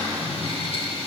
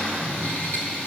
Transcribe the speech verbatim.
(no speech)